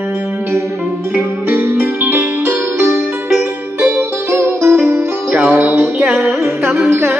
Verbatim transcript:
Cầu trắng thắm ca